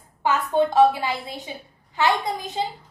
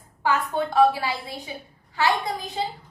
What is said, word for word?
Passport Organization High Commission